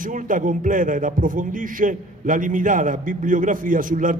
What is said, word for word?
Consulta completa ed approfondisce la limitata bibliografia sull'argomento.